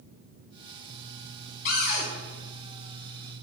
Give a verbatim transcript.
(no speech)